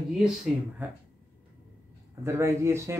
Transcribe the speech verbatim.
ये सेम है, अदरवाइज ये सेम